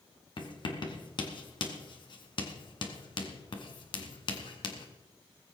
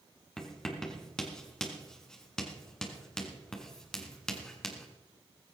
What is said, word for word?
(no speech)